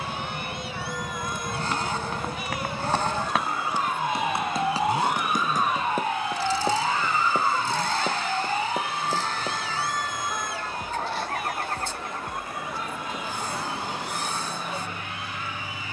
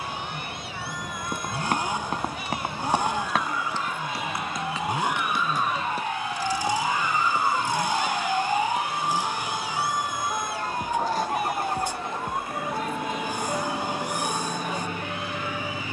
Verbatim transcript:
(no speech)